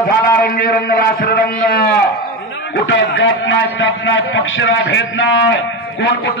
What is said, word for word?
झाला रंगीरंग रासरंग कुठं गट नाही तट नाही पक्षरा भेद नाही कोण कुठं